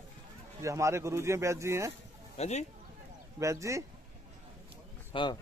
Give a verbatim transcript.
ये हमारे गुरुजी हैं, वैद्य जी हैं। हाँ जी, वैद्य जी। हाँ।